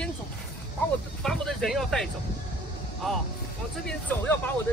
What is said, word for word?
边走，把我把我的人要带走，啊，往这边走，要把我的。